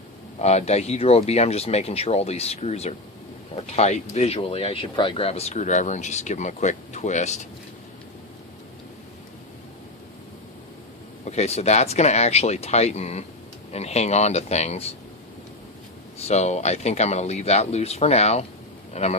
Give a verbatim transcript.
Uh, dihedral B, I'm just making sure all these screws are, are tight visually. I should probably grab a screwdriver and just give them a quick twist. Okay, so that's going to actually tighten and hang on to things. So I think I'm going to leave that loose for now, and I'm going to